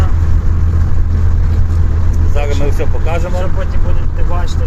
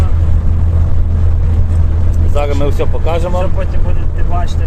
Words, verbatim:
Зараз ми все покажемо. Що потім будете бачити.